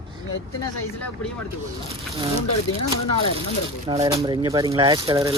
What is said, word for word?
எத்தனை சைஸ்ல அப்படியே எடுத்து போடலாம். ரவுண்ட் எடுத்தீங்கன்னா நாலாயிரம் தான் இருக்கும். நாலாயிரம் இங்கே பாருங்களா, ஆஷ் கலர்